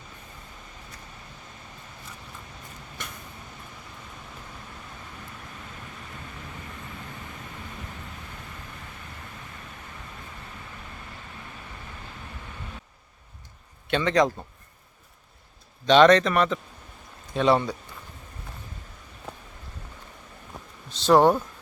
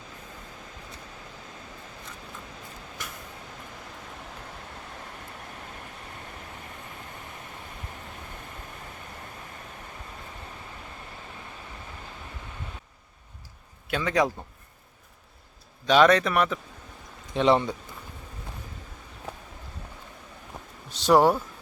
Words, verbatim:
కిందకి వెళ్తాం. దారి అయితే మాత్రం ఇలా ఉంది. సో